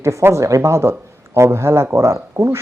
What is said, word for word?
একটি ফরজ ইবাদত অবহেলা করার কোনো